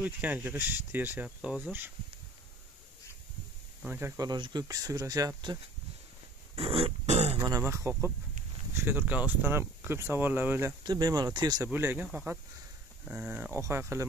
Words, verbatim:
O'tgan yig'ish terishyapti hozir. Mana kakvalojni ko'pga suyrashyapti. Mana maq qoqib ishga turgan ustidan ham ko'p savollar bo'lyapti. Bemalol tersa bo'lagan, faqat oxay qilib